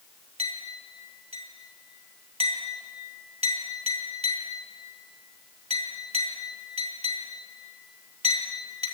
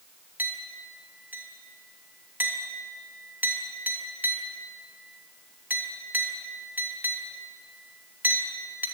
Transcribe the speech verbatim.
(no speech)